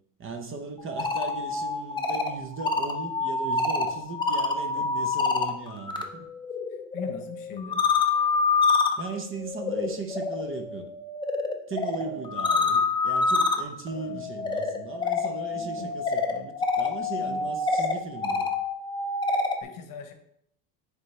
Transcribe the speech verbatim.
Yani sanırım karakter gelişiminde yüzde onluk ya da yüzde otuzluk bir yerdeydi. Nesi var oynuyor abi. Peki nasıl bir şeydi? Yani işte insanlara eşek şakaları yapıyordum. Tek olayı buydu abi. Yani çok M T V bir şeydi aslında ama insanlara eşek şakası yapan bir tipti. Ama şey animasyon çizgi filmdi. Peki sen şey...